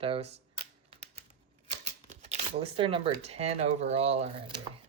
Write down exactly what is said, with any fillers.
Those blister number ten overall already.